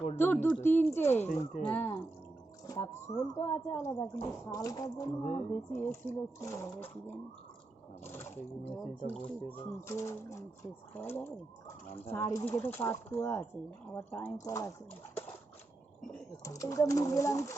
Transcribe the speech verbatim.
দূর দূর তিনটে হ্যাঁ তার শোল তো আছে আলাদা কিন্তু শালটার জন্য বেশি এসেছিল কি হবে কি জানি শেষ করা যাবে চারিদিকে তো পাতকুয়া আছে আবার টাইম কল আছে এইটা মিল গেলে আমি